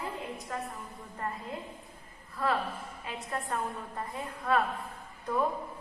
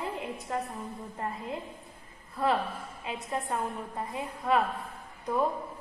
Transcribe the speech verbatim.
H का sound होता है ह, एच का साउंड होता है ह। तो